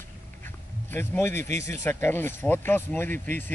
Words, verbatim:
Es muy difícil sacarles fotos, muy difícil.